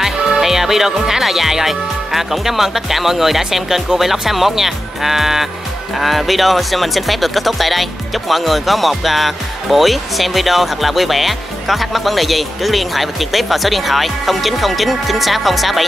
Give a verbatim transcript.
Thì uh, video cũng khá là dài rồi. À, cũng cảm ơn tất cả mọi người đã xem kênh Cua Vlog sáu mốt nha. À, à, video mình xin phép được kết thúc tại đây. Chúc mọi người có một à, buổi xem video thật là vui vẻ. Có thắc mắc vấn đề gì cứ liên hệ trực tiếp vào số điện thoại không chín không chín chín sáu không sáu bảy